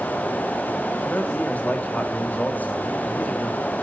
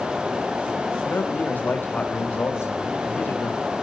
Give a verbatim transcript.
I know Peters liked hot rooms also. He didn't.